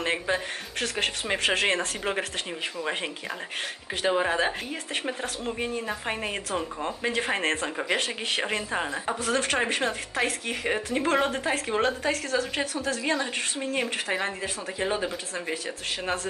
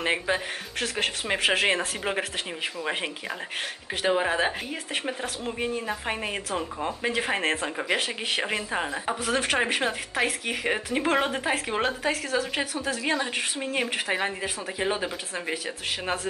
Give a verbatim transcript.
Jakby wszystko się w sumie przeżyje. Na Sea Bloggers też nie mieliśmy łazienki, ale jakoś dało radę. I jesteśmy teraz umówieni na fajne jedzonko. Będzie fajne jedzonko, wiesz, jakieś orientalne. A poza tym wczoraj byliśmy na tych tajskich, to nie były lody tajskie, bo lody tajskie zazwyczaj są te zwijane, chociaż w sumie nie wiem, czy w Tajlandii też są takie lody, bo czasem wiecie, coś się nazywa